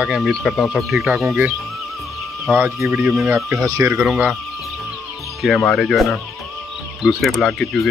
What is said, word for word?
उम्मीद करता हूँ सब ठीक ठाक होंगे। आज की वीडियो में मैं आपके साथ शेयर करूँगा कि हमारे जो है ना दूसरे ब्लॉक के चूजे